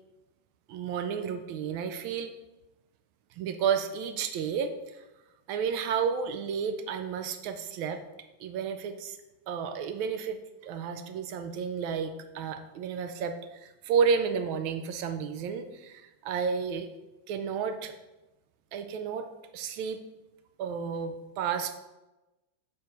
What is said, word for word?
morning routine. I feel because each day, I mean, how late I must have slept, even if it's uh, even if it uh, has to be something like uh, even if I've slept four a m in the morning for some reason, I cannot I cannot sleep uh, past